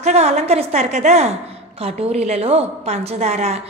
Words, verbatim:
చక్కగా అలంకరిస్తారు కదా. కటోరీలలో పంచదార,